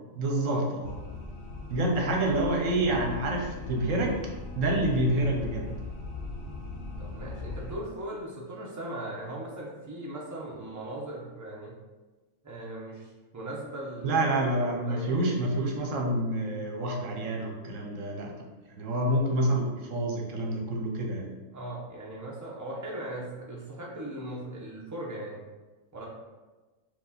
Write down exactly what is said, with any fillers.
بالظبط. بجد حاجه اللي هو ايه يعني، عارف تبهرك، ده اللي بيبهرك بجد. طب ماشي، انت بتقول فوق ال ستاشر سنة، يعني هو مثلا في مثلا مناظر يعني آه، مش مناسبة لا لا لا لا، ما فيهوش ما للمشاهير؟ فيهوش مثلا آه، واحده عريانه والكلام ده، لا لا. يعني هو ممكن مثلا الفاظ الكلام ده كله كده يعني. اه يعني مثلا هو حلو يعني، يستحق المف... الفرجة يعني، ولا؟